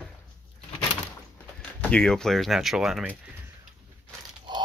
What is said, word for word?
Yu-Gi-Oh! Player's natural enemy.